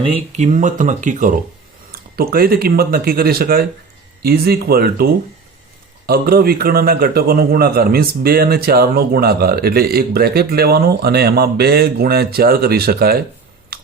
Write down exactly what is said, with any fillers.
ની કિંમત નક્કી કરો. તો કઈ રીતે કિંમત નક્કી કરી શકાય? ઇઝ ઇક્વલ ટુ અગ્રવિકર્ણના ઘટકોનો ગુણાકાર મીન્સ બે અને ચારનો ગુણાકાર, એટલે એક બ્રેકેટ લેવાનું અને એમાં બે ગુણ્યા ચાર કરી શકાય.